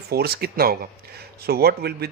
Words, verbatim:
force कितना होगा. So what will be